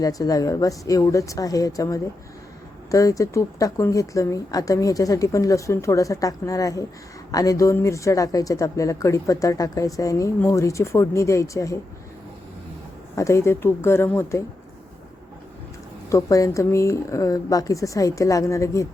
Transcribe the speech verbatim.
त्याच्या जागेवर बस एवढंच आहे याच्यामध्ये. तर इथे तूप टाकून घेतलं मी. आता मी ह्याच्यासाठी पण लसूण थोडासा टाकणार आहे आणि दोन मिरच्या टाकायच्यात आपल्याला, कढीपत्ता टाकायचा आहे आणि मोहरीची फोडणी द्यायची आहे. आता इथे तूप गरम होते तोपर्यंत मी बाकीचं साहित्य लागणारं घेते.